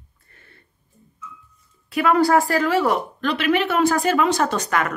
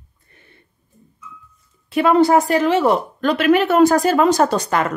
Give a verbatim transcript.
¿Qué vamos a hacer luego? Lo primero que vamos a hacer, vamos a tostarlo.